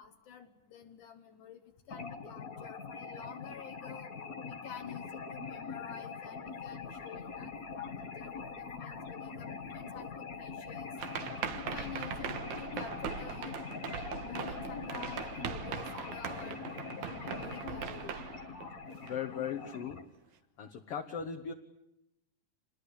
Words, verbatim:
faster than the memory which can be captured for a longer ago. We can use it to memorize and we can share and from the journey to the friends within the moments and the precious. We can use it to capture the moments and the photos in our memory gallery. Very, very true. And to capture this beautiful